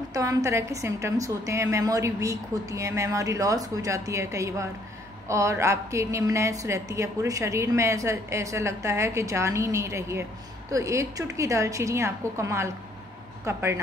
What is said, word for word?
तमाम तरह के सिम्टम्स होते हैं। मेमोरी वीक होती है, मेमोरी लॉस हो जाती है कई बार, और आपकी निमनेस रहती है, पूरे शरीर में ऐसा ऐसा लगता है कि जान ही नहीं रही है। तो एक चुटकी दालचीनी आपको कमाल का परिणाम